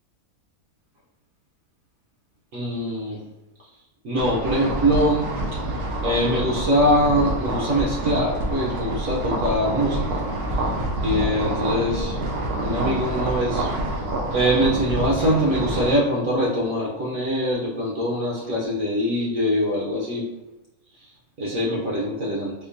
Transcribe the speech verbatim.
Mm, no, por ejemplo, eh, me gusta, me gusta mezclar, pues me gusta tocar música. Y eh, entonces un amigo una vez eh, me enseñó bastante, me gustaría de pronto retomar con él, de pronto unas clases de D J o algo así. Ese me parece interesante.